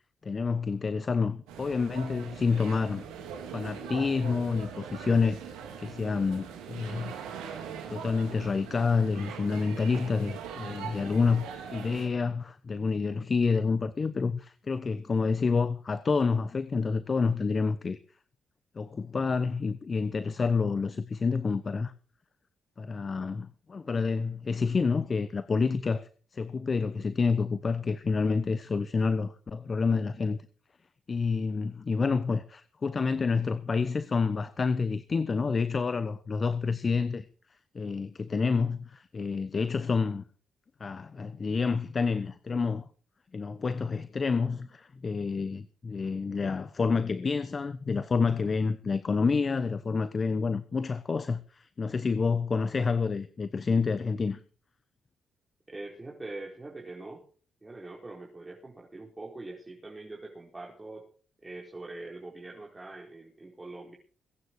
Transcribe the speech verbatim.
Tenemos que interesarnos, obviamente sin tomar fanatismo ni posiciones que sean eh, totalmente radicales y fundamentalistas de, de- de alguna idea, de alguna ideología, de algún partido, pero creo que, como decís vos, a todos nos afecta, entonces todos nos tendríamos que ocupar y, y interesar lo, lo suficiente como para, para, bueno, para de- exigir, ¿no? Que la política se ocupe de lo que se tiene que ocupar, que finalmente es solucionar los, los problemas de la gente. Y, y bueno, pues justamente nuestros países son bastante distintos, ¿no? De hecho, ahora los, los dos presidentes eh, que tenemos, eh, de hecho son, ah, ah, diríamos que están en extremos, en opuestos extremos, eh, de la forma que piensan, de la forma que ven la economía, de la forma que ven, bueno, muchas cosas. No sé si vos conocés algo de- del presidente de Argentina. Eh, fíjate, fíjate que no, fíjate que no, pero me podrías compartir un poco y así también yo te comparto eh, sobre el gobierno acá en, en- en Colombia.